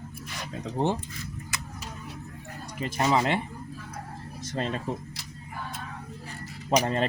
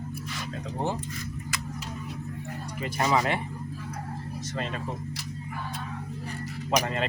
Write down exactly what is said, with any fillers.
Ito po. Kita cama deh. Selain itu, warnanya